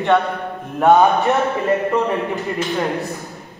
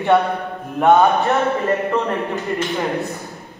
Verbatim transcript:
larger electronegativity difference